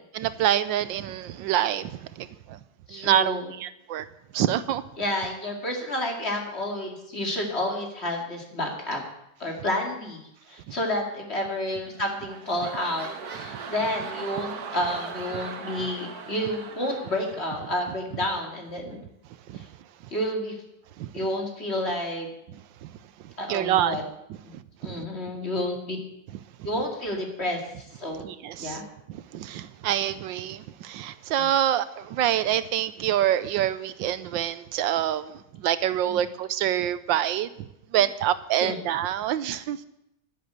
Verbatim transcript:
can apply that in life, like, not only True. at work. So Yeah, in your personal life, you have always, you should always have this backup or plan B, so that if ever something fall out, then you won't, um, you won't be, you won't break out, uh, break down, and then you will be, you won't feel like, uh, you're um, lost. what, mm-hmm, you won't be, you won't feel depressed. So Yes, yeah. I agree. So right, I think your your weekend went um like a roller coaster ride, went up and down.